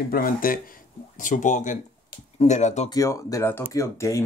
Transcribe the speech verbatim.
Simplemente supongo que de la Tokyo, de la Tokyo Game